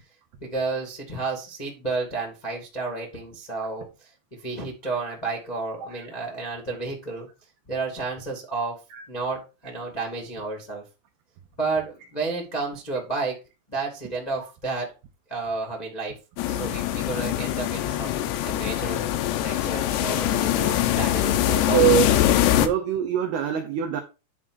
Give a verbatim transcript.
because it has seat belt and five star ratings. So if we hit on a bike or I mean uh, another vehicle, there are chances of not you know damaging ourselves. But when it comes to a bike, that's the end of that. Uh, I mean life. So we we gonna end up in some a major accidents or damages. So your view, your da- like your da-